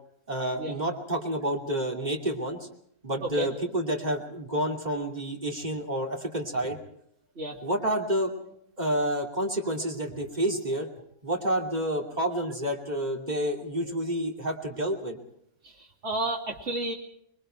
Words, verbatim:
uh, Yeah. not talking about the native ones, but the Okay. people that have gone from the Asian or African side. Yeah. What are the uh, consequences that they face there? What are the problems that uh, they usually have to deal with? Uh, actually,